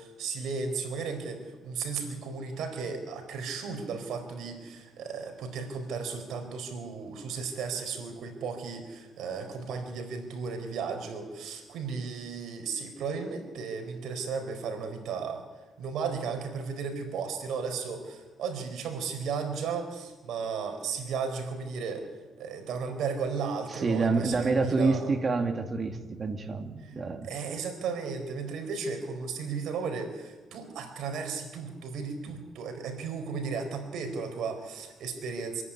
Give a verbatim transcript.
silenzio, magari anche un senso di comunità che è accresciuto dal fatto di eh, poter contare soltanto su, su se stessi, su quei pochi eh, compagni di avventure, di viaggio. Quindi sì, probabilmente mi interesserebbe fare una vita nomadica anche per vedere più posti, no? Adesso, oggi diciamo si viaggia, ma si viaggia, come dire, eh, da un albergo all'altro, Sì, no? da, E poi si da meta cammina. turistica a meta turistica, diciamo. Da- Eh, esattamente, mentre invece con uno stile di vita nomade tu attraversi tutto, vedi tutto, è, è più, come dire, a tappeto la tua esperienza.